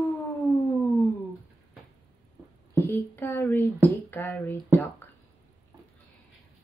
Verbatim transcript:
Ooh. Hickory dickory dock.